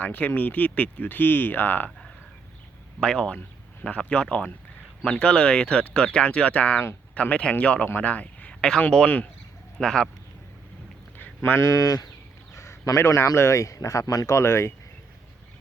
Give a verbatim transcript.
สารเคมีที่ติดอยู่ที่ใบอ่อนนะครับยอดอ่อนมันก็เลยเกิดการเจือจางทำให้แทงยอดออกมาได้ไอ้ข้างบนนะครับมันมันไม่โดนน้ำเลยนะครับมันก็เลย